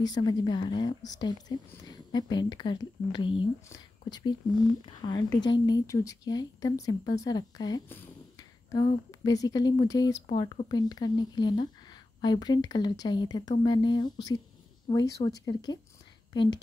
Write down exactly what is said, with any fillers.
समझ में आ रहा है उस टाइप से मैं पेंट कर रही हूँ। कुछ भी हार्ड डिज़ाइन नहीं चूज किया है, एकदम सिंपल सा रखा है। तो बेसिकली मुझे इस पॉट को पेंट करने के लिए ना वाइब्रेंट कलर चाहिए थे, तो मैंने उसी वही सोच करके पेंट